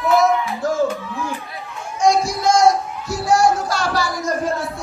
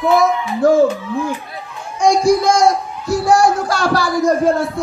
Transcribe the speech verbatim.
économique. Et qu'il est, qu'il est, nous avons parlé de violence.